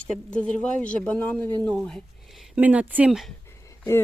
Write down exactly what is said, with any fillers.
Дозрівають вже бананові ноги. Ми над цим